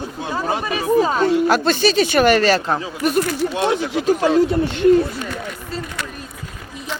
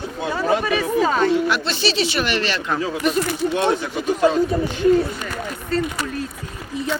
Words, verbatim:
Яна, перестань. Отпустите человека. Ви зупиніть, людям жити. Син поліції. І я